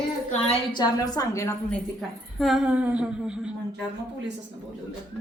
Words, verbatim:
काय विचारल्यावर सांगेन आपण नाही ते काय. म्हटल्यावर मग पोलिसच बोलवलं.